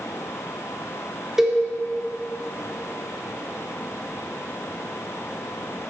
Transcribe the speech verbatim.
(no speech)